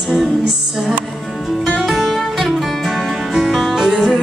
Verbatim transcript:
inside with a